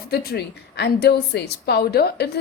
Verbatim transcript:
the tree, and dosage powder it is